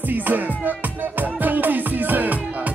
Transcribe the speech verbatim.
season, baby season.